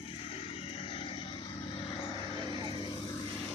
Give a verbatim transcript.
(no speech)